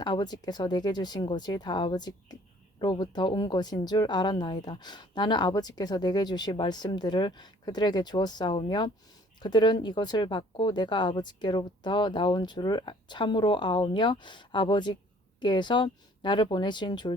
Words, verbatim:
아버지께서 내게 주신 것이 다 아버지로부터 온 것인 줄 알았나이다. 나는 아버지께서 내게 주신 말씀들을 그들에게 주었사오며 그들은 이것을 받고 내가 아버지께로부터 나온 줄을 참으로 아오며 아버지께서 나를 보내신 줄